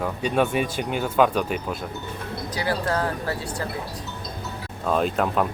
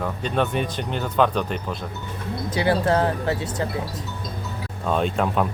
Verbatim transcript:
No, jedna z nielicznych mierz otwarta o tej porze. dziewiąta dwadzieścia pięć. O, i tam pan